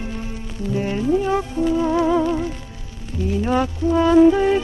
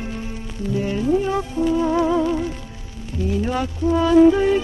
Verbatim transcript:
nel mio cuore fino a quando il